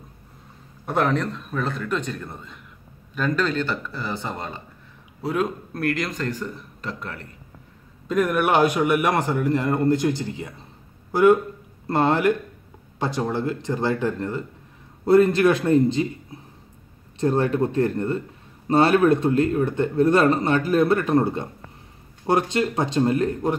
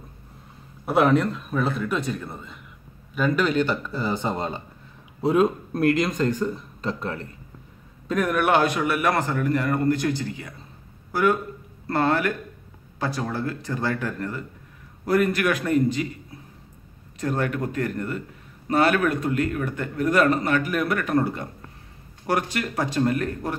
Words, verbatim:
അതാണ് ഞാൻ വെള്ളത്തിലിട്ട് വെച്ചിരിക്കുന്നത്. രണ്ട് വലിയ തക്ക സവാള, ഒരു മീഡിയം സൈസ് തക്കാളി, പിന്നെ ഇതിനുള്ള ആവശ്യമുള്ള എല്ലാ മസാലകളും ഞാൻ ഒന്നിച്ച് വെച്ചിരിക്കുക. ഒരു നാല് പച്ചമുളക് ചെറുതായിട്ട് അരിഞ്ഞത്, ഒരു ഇഞ്ച് കഷ്ണം ഇഞ്ചി ചെറുതായിട്ട് കൊത്തി അരിഞ്ഞത്, നാല് വെളുത്തുള്ളി, ഇവിടുത്തെ വലുതാണ്, നാട്ടിൽ വരുമ്പോൾ റിട്ടേൺ കൊടുക്കാം, കുറച്ച് പച്ചമല്ലി, കുറച്ച്